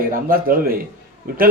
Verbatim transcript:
Ramdas Dalvi, Vitthal